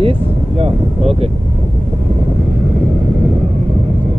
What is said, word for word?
This? Yeah. Okay.